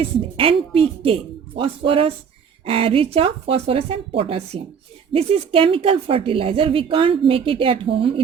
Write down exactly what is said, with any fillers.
is N P K, phosphorus, uh, rich of phosphorus and potassium. This is chemical fertilizer. We can't make it at home.